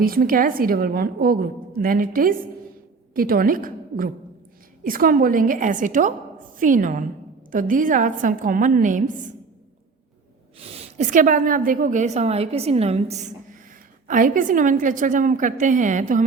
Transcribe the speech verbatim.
बीच में क्या है C double bond O group, then it is ketonic group. इसको हम बोलेंगे एसिटोफिनॉन। तो these are some common names. इसके बाद में आप देखोगे सम आई U P A C names. I U P A C nomenclature जब हम करते हैं तो हमें